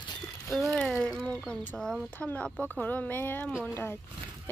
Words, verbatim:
rồi mua còn giỏi một thăm mẹ bố khổng lồ mẹ muốn đại